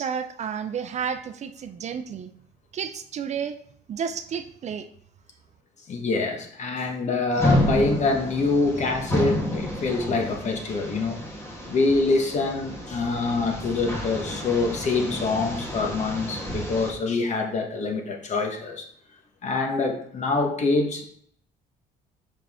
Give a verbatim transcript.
stuck and we had to fix it gently. Kids today just click play. Yes, and uh, buying a new cassette, it feels like a festival, you know. We listen uh, to the, the so, same songs for months because we had that limited choices. And uh, now kids